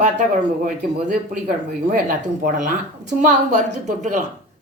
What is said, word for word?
வத்த குழம்பு வைக்கும்போது புளிக்குழம்பு வைக்கும்போது எல்லாத்துக்கும் போடலாம். சும்மாவும் வறுத்து தொட்டுக்கலாம்.